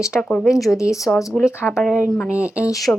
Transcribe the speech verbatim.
চেষ্টা করবেন যদি সসগুলি খাবারের মানে এই সব